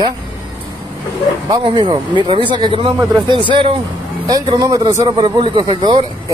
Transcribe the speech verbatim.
¿Ya? Vamos, mijo. Mi revisa que el cronómetro esté en cero. El cronómetro en cero para el público espectador.